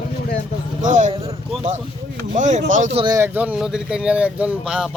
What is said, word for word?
বালুচরে একজন নদীর কিনারে একজন